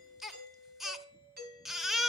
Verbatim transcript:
(no speech)